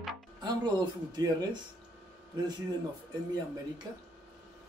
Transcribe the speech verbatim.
I'm Rodolfo Gutierrez, President of E M I America.